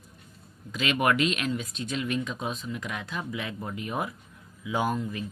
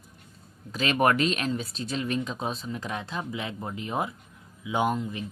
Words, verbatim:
grey body and vestigial wing का cross हमने कराया था ब्लैक बॉडी और लॉन्ग विंग